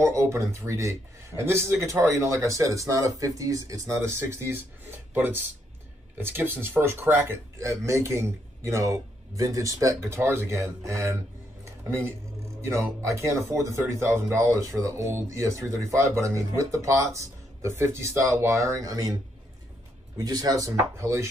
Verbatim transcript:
more open in three D. And this is a guitar, you know, like I said, it's not a fifties, it's not a sixties, but it's it's Gibson's first crack at, at making, you know, vintage spec guitars again. And I mean, you know, I can't afford the thirty thousand dollars for the old E S three thirty-five, but I mean, with the pots, the fifty style wiring, I mean, we just have some hellacious